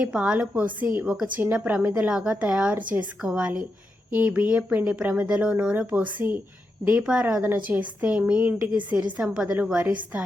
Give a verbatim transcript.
పాలు పోసి ఒక చిన్న ప్రమిదలాగా తయారు చేసుకోవాలి. ఈ బియ్యపిండి ప్రమిదలో నూనె పోసి దీపారాధన చేస్తే మీ ఇంటికి సిరి సంపదలు వరిస్తాయి.